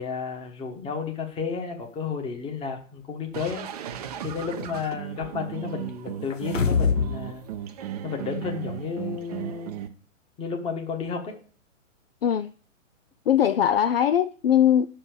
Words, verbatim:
À, rủ nhau đi cà phê hay là có cơ hội để liên lạc cùng đi chơi á. Thì cái lúc mà gặp mặt thì nó vẫn, vẫn tự nhiên, nó vẫn nó vẫn đơn thuần giống như như lúc mà mình còn đi học ấy. Ừ, mình thấy khá là hay đấy. Mình